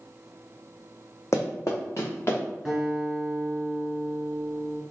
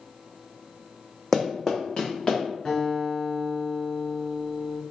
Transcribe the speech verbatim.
(no speech)